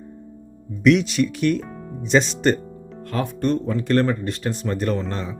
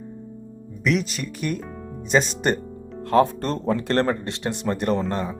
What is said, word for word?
బీచ్కి just half to one kilometre distance మధ్యలో ఉన్న